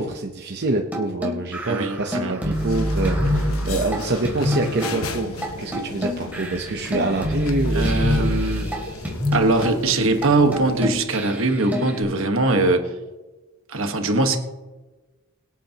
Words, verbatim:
C'est difficile d'être pauvre, moi j'ai pas envie de passer ma vie pauvre. Euh, alors, ça dépend aussi à quel point pauvre. Qu'est-ce que tu veux dire par pauvre? Est-ce que je suis à la rue ou... euh, Alors je n'irai pas au point de jusqu'à la rue, mais au point de vraiment, euh, à la fin du mois, c'est